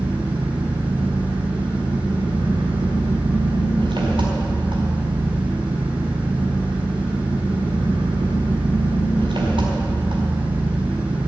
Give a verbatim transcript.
(no speech)